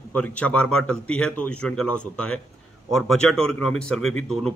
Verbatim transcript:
परीक्षा बार बार टलती है तो स्टूडेंट का लॉस होता है। और बजट और इकोनॉमिक सर्वे भी दोनों